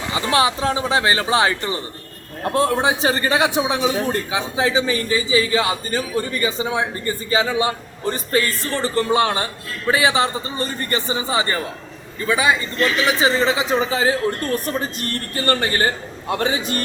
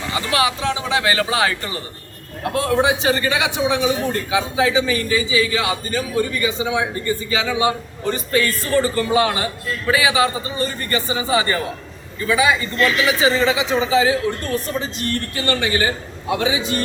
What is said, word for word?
അത് മാത്രമാണ് ഇവിടെ അവൈലബിൾ ആയിട്ടുള്ളത്. അപ്പോൾ ഇവിടെ ചെറുകിട കച്ചവടങ്ങളും കൂടി കറക്റ്റായിട്ട് മെയിൻറ്റെയിൻ ചെയ്യുക, അതിനും ഒരു വികസനമായി വികസിക്കാനുള്ള ഒരു സ്പേസ് കൊടുക്കുമ്പോഴാണ് ഇവിടെ യഥാർത്ഥത്തിലുള്ള ഒരു വികസനം സാധ്യമാവുക. ഇവിടെ ഇതുപോലത്തെ ചെറുകിട കച്ചവടക്കാർ ഒരു ദിവസം ഇവിടെ ജീവിക്കുന്നുണ്ടെങ്കിൽ അവരുടെ ജീവി